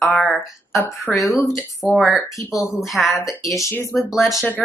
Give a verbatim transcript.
are approved for people who have issues with blood sugar